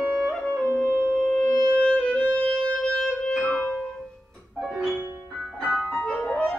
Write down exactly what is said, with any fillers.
(no speech)